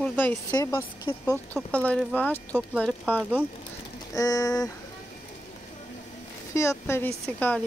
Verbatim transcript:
Burada ise basketbol topaları var. Topları pardon. Ee, fiyatları ise galiba